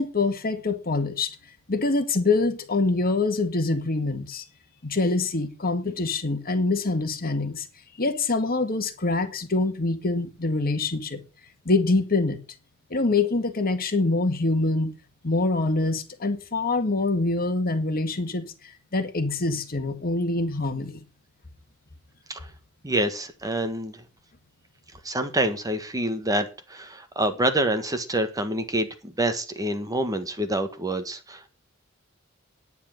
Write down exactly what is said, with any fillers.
perfect or polished because it's built on years of disagreements, jealousy, competition, and misunderstandings. Yet somehow those cracks don't weaken the relationship, they deepen it, you know, making the connection more human, more honest, and far more real than relationships that exist, you know, only in harmony. Yes, and sometimes I feel that a brother and sister communicate best in moments without words,